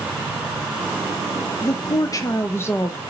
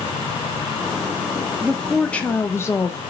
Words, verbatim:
The poor child was all